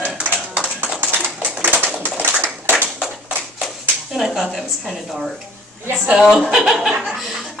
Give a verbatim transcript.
And I thought that was kind of dark. So